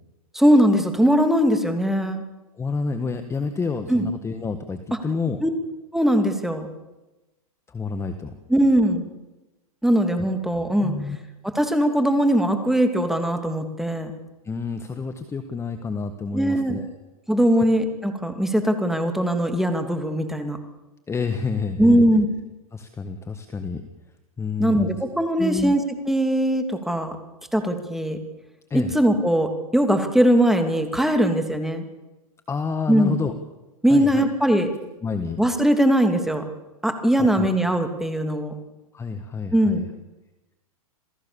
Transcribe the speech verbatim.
そうなんですよ、止まらないんですよね。終わらない、「もうややめてよ、うん。そんなこと言うの」とか言って言ってあ、うん、もそうなんですよ。止まらないと。うん。なのでほんと、うん、私の子供にも悪影響だなと思って。うーん、それはちょっと良くないかなって思いますね。ね、子供になんか見せたくない大人の嫌な部分みたいな。えうえ、ん。確かに確かに。うーなので、ん。他のね、親戚とか来た時、ええ。いつもこう夜が更ける前に帰るんですよね。ああ、うん。なるほど。みんなはいはい。やっぱり前に。忘れてないんですよ。あ、嫌あ、な目に遭うっていうのを。はいはいうん。はい。